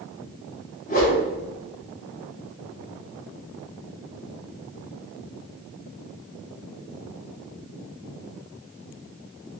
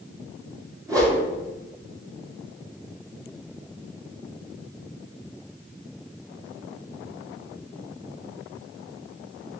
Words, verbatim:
(no speech)